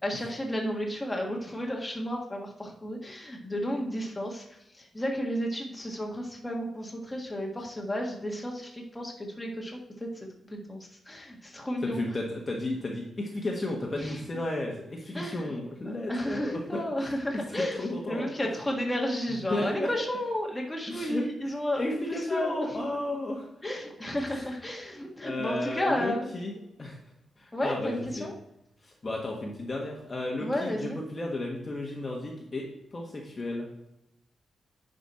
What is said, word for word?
à chercher de la nourriture, à retrouver leur chemin après avoir parcouru de longues distances. Bien que les études se soient principalement concentrées sur les porcs sauvages, des scientifiques pensent que tous les cochons possèdent cette compétence. C'est trop T'as mignon. vu, t'as t'as dit, t'as dit explication, t'as pas dit c'est vrai, explication, je la laisse. Oh. C'est trop Le content. mec qui a trop d'énergie, genre les cochons, les cochons, ils, ils ont un- Explication. Oh. Bon, en tout Euh, cas, le euh, qui. ouais, Ah t'as bah une question? c'est. Bon attends, on fait une petite dernière. Euh, Ouais, Loki, dieu vas-y. populaire de la mythologie nordique, est pansexuel.